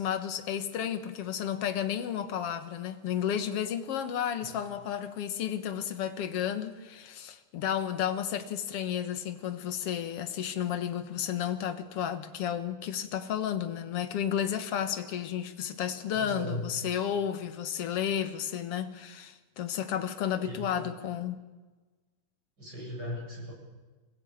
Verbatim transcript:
acostumados, é estranho porque você não pega nenhuma palavra, né? No inglês, de vez em quando, ah, eles falam uma palavra conhecida, então você vai pegando. Dá, um, dá uma certa estranheza, assim, quando você assiste numa língua que você não está habituado, que é o que você está falando, né? Não é que o inglês é fácil, é que a gente, você está estudando, é. você ouve, você lê, você, né? Então você acaba ficando habituado com... Isso aí, Guilherme, que você falou.